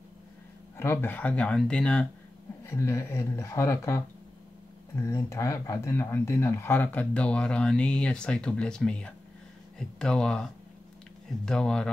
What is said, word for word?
رابع حاجة عندنا الحركة الانتعاء. بعدين عندنا الحركة الدورانية السيتوبلازمية، الدورة الدورة